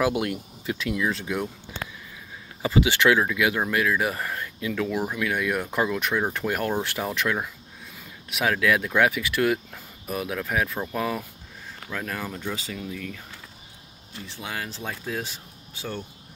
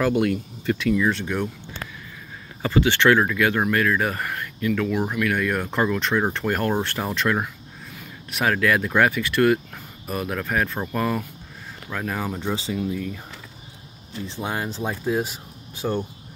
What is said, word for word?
Probably fifteen years ago, I put this trailer together and made it a indoor, I mean a, a cargo trailer, toy hauler style trailer. Decided to add the graphics to it uh, that I've had for a while. Right now I'm addressing the these lines like this. So